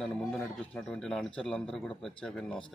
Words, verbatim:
నన్ను ముందు నడిపిస్తున్నటువంటి నా అనుచరులందరూ కూడా ప్రత్యేకంగా నమస్కారం.